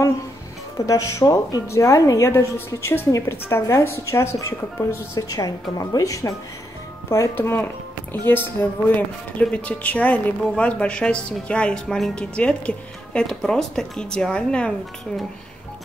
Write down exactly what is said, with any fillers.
Он подошел идеально. Я даже, если честно, не представляю сейчас вообще, как пользоваться чайником обычным. Поэтому, если вы любите чай, либо у вас большая семья, есть маленькие детки, это просто идеальная вот